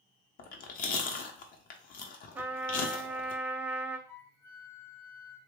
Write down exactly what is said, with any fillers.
(no speech)